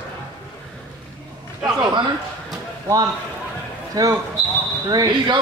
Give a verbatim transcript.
Let's go, Hunter. One, two, three. There you go.